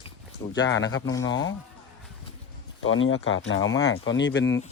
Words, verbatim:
ดูหญ้านะครับน้องๆตอนนี้อากาศหนาวมากตอนนี้เป็น